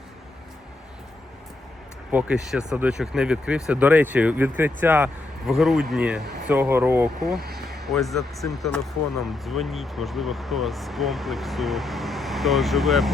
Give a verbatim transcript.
Поки ще садочок не відкрився. До речі, відкриття в грудні цього року. Ось за цим телефоном дзвоніть, можливо, хто з комплексу, хто живе